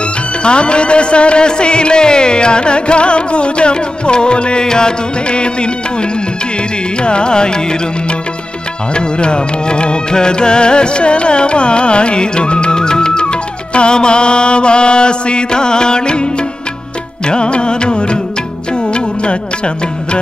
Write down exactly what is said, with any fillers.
അമൃത സരസിലെ അനഘാംബുജം പോലെ അതുലേ നിൻ പുഞ്ചിരിയായിരുന്നു. അതൊരമോഘ ദർശനമായിരുന്നു. അമാവാസി നാളിൽ ഞാനൊരു പൂർണ്ണചന്ദ്ര